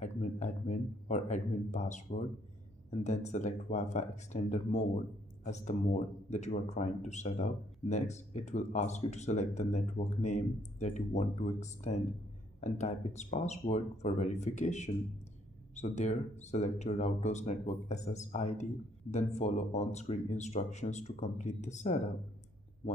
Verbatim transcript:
admin admin or admin password, and then select Wi-Fi extender mode as the mode that you are trying to set up. Next, it will ask you to select the network name that you want to extend and type its password for verification. So there, select your router's network S S I D, then follow on-screen instructions to complete the setup.